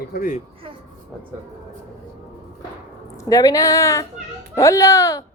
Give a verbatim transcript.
খাবি? আচ্ছা যাবি না? হলো